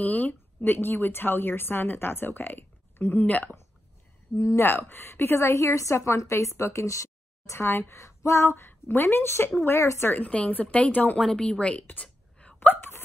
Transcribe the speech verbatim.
that you would tell your son that that's okay. No. No. Because I hear stuff on Facebook and shit all the time. Well, women shouldn't wear certain things if they don't want to be raped. What the